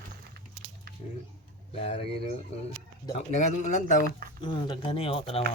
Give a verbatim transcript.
Barang itu. Jangan lantaw. Hmm, daghan niyo, tanawa.